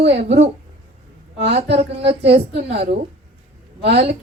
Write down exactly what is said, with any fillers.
ఎవరు ఆతరకంగా చేస్తున్నారు వాళ్ళకి